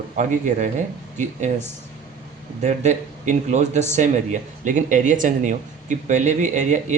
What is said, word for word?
आगे कह रहे हैं कि that the enclose the same area, लेकिन एरिया चेंज नहीं हो कि पहले भी एरिया ए